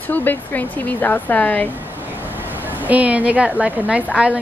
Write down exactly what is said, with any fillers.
two big screen T Vs outside, and they got like a nice island